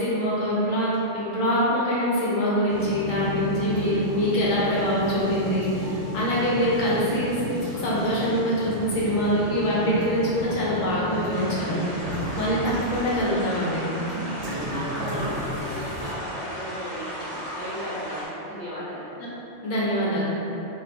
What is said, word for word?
Cinema ఒక విప్లాత్ విప్లవాత్మకమైన cinema గురించి, దాని గురించి మీరు మీకెలా ప్రభావం చూపింది? అలాగే మీరు కలిసి సంతోషంగా చూసిన సినిమాలు ఇవన్నిటి గురించి కూడా చాలా బాగా వివరించారు. మళ్ళీ తప్పకుండా కలుద్దామండి. ధన్యవాదాలు.